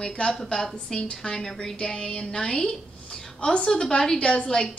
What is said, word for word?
wake up about the same time every day and night. Also, the body does like